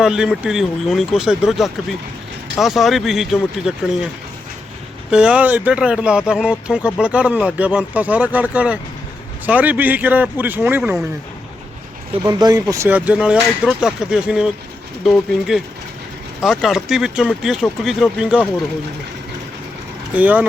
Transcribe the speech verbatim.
ਖਾਲੀ ਮਿੱਟੀ ਦੀ ਹੋ ਗਈ ਹੋਣੀ, ਕੁਛ ਇੱਧਰੋਂ ਚੱਕਦੀ। ਆਹ ਸਾਰੀ ਬੀਹੀ ਚੋਂ ਮਿੱਟੀ ਚੱਕਣੀ ਹੈ ਤੇ ਆਹ ਇੱਧਰ ਟਰੈਟ ਲਾਤਾ। ਹੁਣ ਉੱਥੋਂ ਖੱਬਲ ਘੜਨ ਲੱਗ ਗਿਆ ਬੰਤਾ, ਸਾਰਾ ਘੜ ਘੜ ਸਾਰੀ ਬੀਹੀ ਕਿਰਾ ਪੂਰੀ ਸੋਹਣੀ ਬਣਾਉਣੀ ਹੈ ਤੇ ਬੰਦਾ ਹੀ ਪੁੱਛਿਆ ਅੱਜ। ਨਾਲੇ ਆਹ ਇੱਧਰੋਂ ਚੱਕਦੇ ਅਸੀਂ ਨੇ ਦੋ ਪਿੰਗੇ, ਆਹ ਕੱਢਤੀ ਵਿੱਚੋਂ ਮਿੱਟੀ ਸੁੱਕ ਗਈ, ਜਦੋਂ ਪਿੰਗਾ ਹੋਰ ਹੋ ਜੂਗਾ। ਤੇ ਆਹ